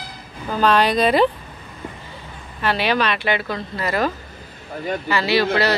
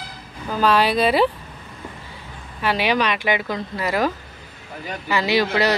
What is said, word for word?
మా మామయ్య గారు అన్నయ్య మాట్లాడుకుంటున్నారు. అన్నయ్య ఇప్పుడే